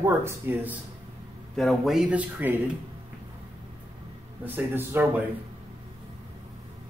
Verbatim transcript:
works is that a wave is created. Let's say this is our wave.